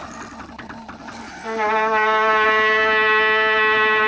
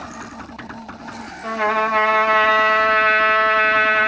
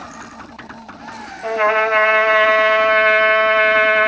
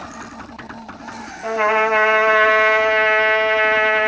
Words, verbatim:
(no speech)